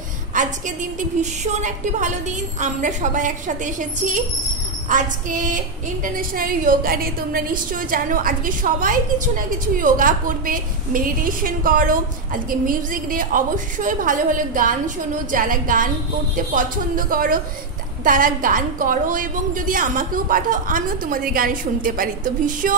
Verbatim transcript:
আজকে দিনটি ভীষণ একটি ভালো দিন, আমরা সবাই একসাথে এসেছি। আজকে ইন্টারন্যাশনাল যোগা ডে, তোমরা নিশ্চয়ই জানো আজকে সবাই কিছু না কিছু যোগা করবে, মেডিটেশন করো। আজকে মিউজিক ডে, অবশ্যই ভালো ভালো গান শোনো। যারা গান করতে পছন্দ করো তারা গান করো এবং যদি আমাকেও পাঠাও, আমিও তোমাদের গান শুনতে পারি। তো ভীষণ